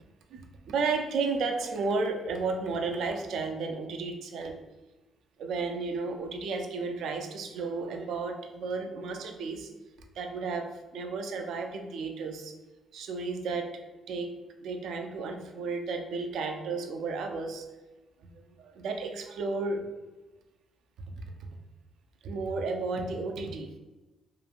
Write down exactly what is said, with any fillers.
But I think that's more about modern lifestyle than O T T itself. When you know O T T has given rise to slow and burnt, burn masterpiece that would have never survived in theaters. Stories that take their time to unfold, that build characters over hours, that explore more about the O T T.